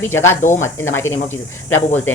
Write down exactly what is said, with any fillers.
जगह दो मत in the mighty name of Jesus. प्रभु बोलते हैं